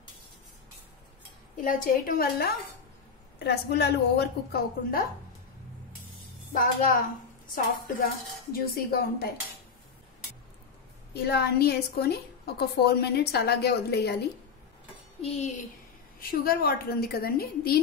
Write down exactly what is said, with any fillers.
ఇలా చేయటం వల్ల రసగుల్లాలు ఓవర్ కుక్ అవ్వకుండా బాగా సాఫ్ట్గా జ్యూసీగా ఉంటాయి. ఇలా అన్నీ వేసుకొని ఒక ఫోర్ మినిట్స్ అలాగే వదిలేయాలి. ఈ షుగర్ వాటర్ ఉంది కదండి, దీని